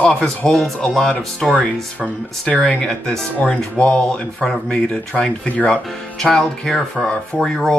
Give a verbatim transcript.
office holds a lot of stories, from staring at this orange wall in front of me to trying to figure out childcare for our four-year-old.